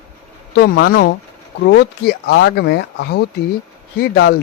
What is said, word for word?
तो मानो क्रोध की आग में आहुति ही डाल